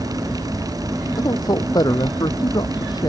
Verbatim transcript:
I don't salt better after a few drops of